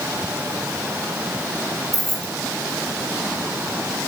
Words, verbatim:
(no speech)